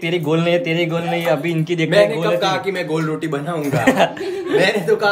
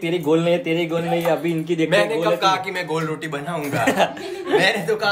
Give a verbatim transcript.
तेरी गोल नहीं है, तेरी गोल नहीं है, अभी इनकी देखो। मैंने कब कहा कि मैं गोल रोटी बनाऊंगा? मैंने तो कहा